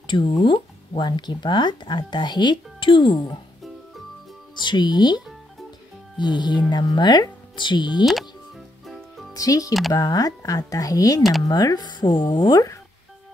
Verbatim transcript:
To, one के बाद आता है टू। थ्री, ये है नंबर थ्री। थ्री के बाद आता है नंबर फोर।